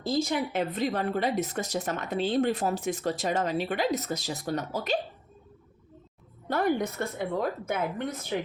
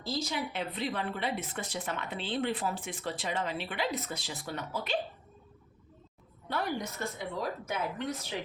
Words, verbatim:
Each and every one కూడా discuss చేస్తాం. అతను ఏం రిఫార్మ్స్ తీసుకొచ్చాడో అవన్నీ కూడా డిస్కస్ చేసుకుందాం. Okay, now will discuss about the administrative